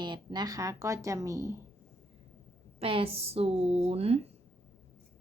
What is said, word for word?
ดนะคะก็จะมีแปดศูนย์